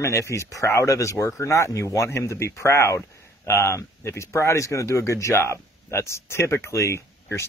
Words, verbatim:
And if he's proud of his work or not, and you want him to be proud, um, if he's proud, he's going to do a good job. That's typically your